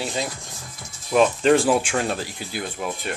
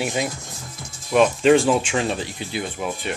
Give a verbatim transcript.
anything? Well, there's an alternative that you could do as well too.